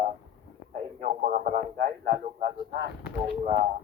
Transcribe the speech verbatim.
sa inyong mga barangay, lalong-lalo na itong uh,